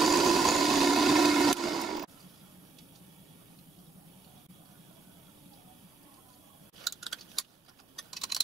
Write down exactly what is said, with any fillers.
(no speech)